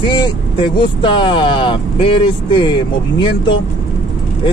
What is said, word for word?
Si te gusta ver este movimiento,